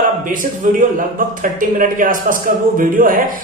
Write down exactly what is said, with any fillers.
basic video लगभग तीस minute के आसपास का वो वीडियो है